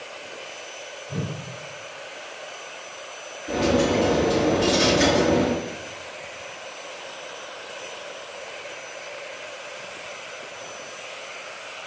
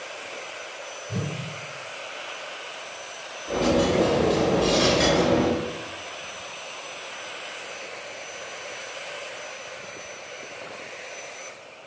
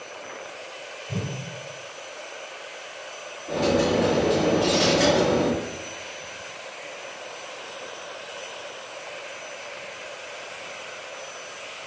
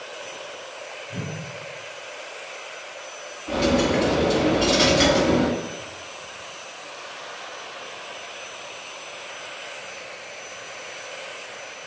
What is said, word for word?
(no speech)